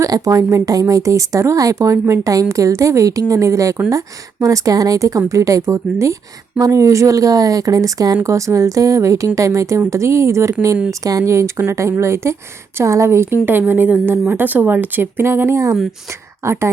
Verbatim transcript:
Appointment time అయితే ఇస్తారు. ఆ అపాయింట్మెంట్ టైంకి వెళ్తే వెయిటింగ్ అనేది లేకుండా మన స్కాన్ అయితే కంప్లీట్ అయిపోతుంది. మనం యూజువల్గా ఎక్కడైనా స్కాన్ కోసం వెళ్తే వెయిటింగ్ టైం అయితే ఉంటుంది. ఇదివరకు నేను స్కాన్ చేయించుకున్న టైంలో అయితే చాలా వెయిటింగ్ టైం అనేది ఉందన్నమాట. సో వాళ్ళు చెప్పినా కానీ ఆ టైం